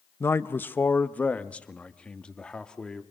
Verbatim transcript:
Night was far advanced when I came to the halfway